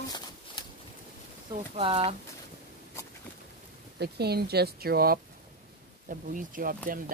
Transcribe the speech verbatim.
so far. The cane just dropped. The breeze dropped them down.